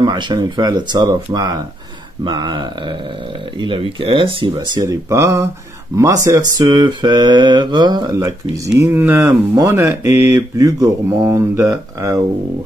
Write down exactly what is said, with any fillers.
عشان الفعل اتصرف مع مع il avec s يبقى c'est pas. Ma sœur sait faire la cuisine. Mona est plus gourmande. أو